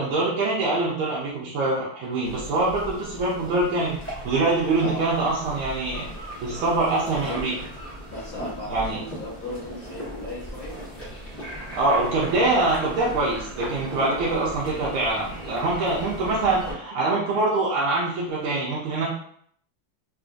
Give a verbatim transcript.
الدولار الكندي اقل من الدولار الامريكي بشويه حلوين، بس هو برضه بتصرف في الدولار الكندي، ودلوقتي بيقولوا ان كندا اصلا يعني السفر اسهل من امريكا يعني. اه وكبدايه كبدايه كويس، لكن بعد كده اصلا كده هتعلى. ممكن ممكن مثلا انا ممكن برضه انا عندي فكره تاني، ممكن هنا